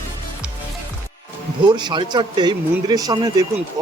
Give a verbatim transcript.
ভোর সাড়ে চারটেয় মন্দিরের সামনে দেখুন